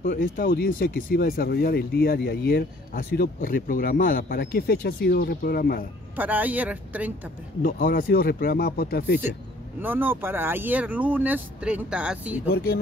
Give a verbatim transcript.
Esta audiencia que se iba a desarrollar el día de ayer ha sido reprogramada. ¿Para qué fecha ha sido reprogramada? Para ayer, treinta. No, ahora ha sido reprogramada para otra fecha. Sí. No, no, para ayer lunes treinta ha sido. ¿Por qué no?